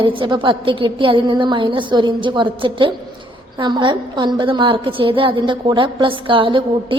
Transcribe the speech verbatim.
വരച്ചപ്പോൾ പത്ത് കിട്ടി. അതിൽ നിന്ന് മൈനസ് ഒരു ഇഞ്ച് കുറച്ചിട്ട് നമ്മൾ ഒൻപത് മാർക്ക് ചെയ്ത് അതിൻ്റെ കൂടെ പ്ലസ് കാല് കൂട്ടി